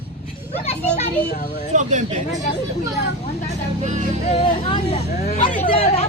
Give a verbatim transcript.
Stop them,